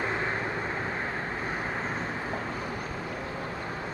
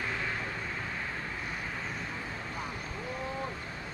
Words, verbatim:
(no speech)